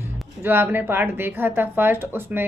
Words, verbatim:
जो आपने पार्ट देखा था फर्स्ट, उसमें